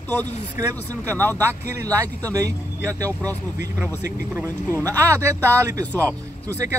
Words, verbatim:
Todos inscrevam-se no canal, dá aquele like também e até o próximo vídeo para você que tem problema de coluna. Ah, detalhe pessoal, se você quer